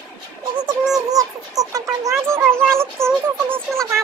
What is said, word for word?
देखिए कितनी इजी है इसके ऊपर पड़ गया। जो ओरियो वाली क्रीम थी उसे बीच में लगा